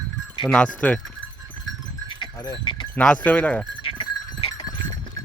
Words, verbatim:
तो नाचतोय. अरे नाचतोय पहिला का